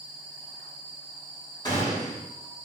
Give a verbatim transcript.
(no speech)